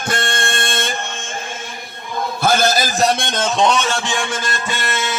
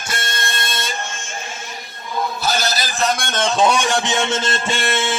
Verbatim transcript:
هلا الزمن اخويا بيمنتي